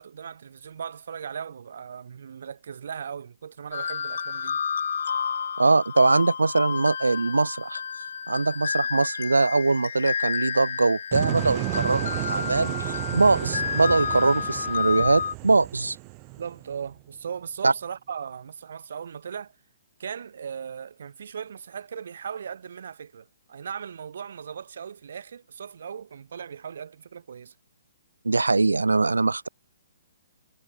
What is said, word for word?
قدامي على التلفزيون بقعد اتفرج عليها وببقى مركز لها قوي من كتر ما انا بحب الافلام دي. اه طب عندك مثلا م- المسرح. عندك مسرح مصر ده اول ما طلع كان ليه ضجة وبتاع، بدأوا يكرروا في الاعمال باظ، بدأوا يكرروا في السيناريوهات باظ. بالظبط اه، بس هو بس هو بصراحة مسرح مصر أول ما طلع كان آه كان في شوية مسرحيات كده بيحاول يقدم منها فكرة. أي نعم الموضوع ما ظبطش قوي في الآخر، بس هو في الأول كان طالع بيحاول يقدم فكرة كويسة. دي حقيقة، انا انا ما